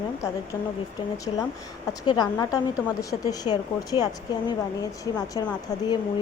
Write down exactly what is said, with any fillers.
তাদের জন্য গিফট এনেছিলাম। আজকে রান্নাটা আমি তোমাদের সাথে শেয়ার করছি। আজকে আমি বানিয়েছি মাছের মাথা দিয়ে মুড়ি